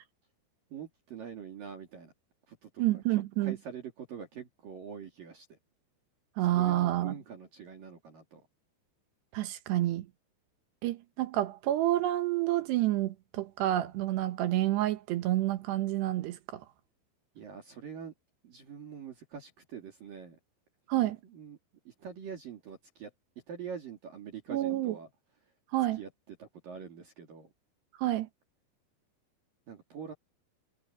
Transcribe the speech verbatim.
思ってないのになみたいなこととか、曲解されることが結構多い気がして、そういう文化の違いなのかなと。確かに。え、なんかポーランド人とかのなんか恋愛ってどんな感じなんですか？いやー、それが自分も難しくてですね、はい。んイタリア人とは付き合っ、イタリア人とアメリカ人とおお、ははい、付き合ってたことあるんですけど、はい。なんかポーラ